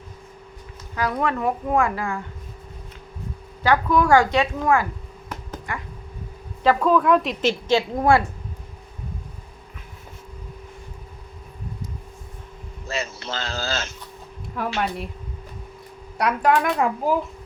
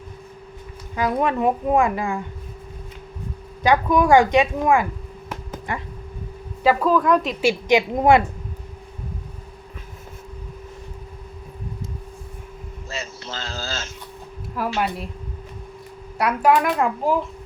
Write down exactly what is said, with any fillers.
ห้างวดหกงวดนะจับคู่เข้าเจ็ดงวดอะจับคู่เข้าติดติดเจ็ดงวดแรกมาเอาบันนี้ตามตอนแล้วกับปู